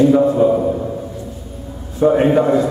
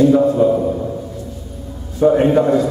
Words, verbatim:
Ainda Platão. Ainda